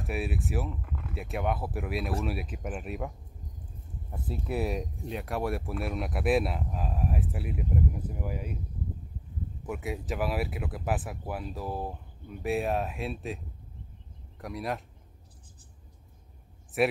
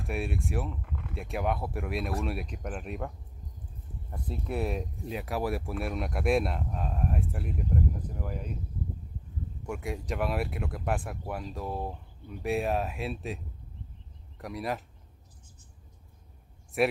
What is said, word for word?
esta dirección de aquí abajo, pero viene uno de aquí para arriba. Así que le acabo de poner una cadena a, a esta lilia para que no se me vaya a ir, porque ya van a ver qué es lo que pasa cuando vea gente caminar.